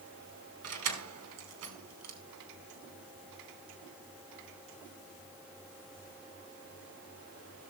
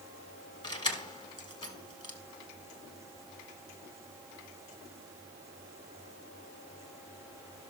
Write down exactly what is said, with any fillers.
(no speech)